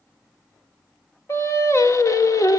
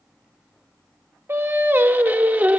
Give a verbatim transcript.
(no speech)